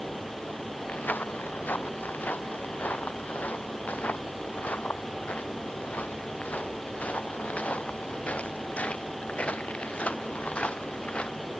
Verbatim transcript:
(no speech)